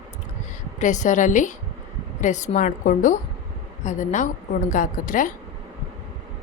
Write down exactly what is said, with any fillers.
ಪ್ರೆಸ್ಸರಲ್ಲಿ press ಮಾಡಿಕೊಂಡು ಅದನ್ನು ಒಣಗಾಕಿದ್ರೆ